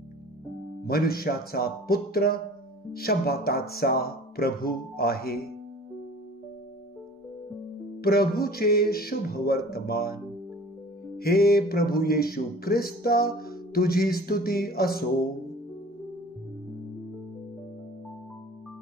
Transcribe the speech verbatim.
मनुष्याचा पुत्र शब्बाताचा प्रभू आहे. प्रभूचे शुभ वर्तमान. हे प्रभू येशू ख्रिस्त, तुझी स्तुती असो.